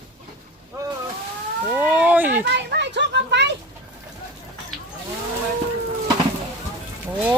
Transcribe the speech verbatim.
โอ้ยไม่ไม่ชกเอาไปโอ้